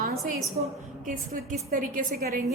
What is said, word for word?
यहाँ से इसको किस किस तरीके से करेंगे